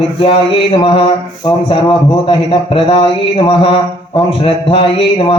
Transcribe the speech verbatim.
विद्यायै नमः। ओम सर्वभूतहितप्रदायै नमः। ओम श्रद्धायै नमः।